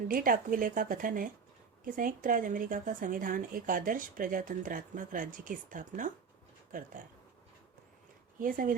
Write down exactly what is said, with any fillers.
D टाकविले का कथन है कि संयुक्त राज्य अमेरिका का संविधान एक आदर्श प्रजातंत्रात्मक राज्य की स्थापना करता है। यह संविधान